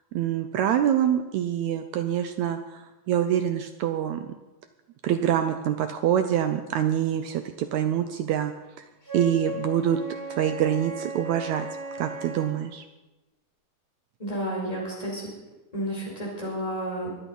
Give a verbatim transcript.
м, правилам. И, конечно, я уверена, что при грамотном подходе они все-таки поймут тебя и будут твои границы уважать. Как ты думаешь? Да, я, кстати, насчет этого